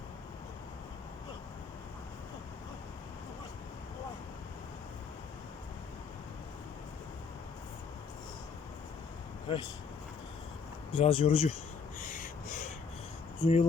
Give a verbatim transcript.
Evet. Biraz yorucu. Uzun yol